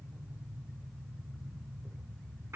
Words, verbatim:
(no speech)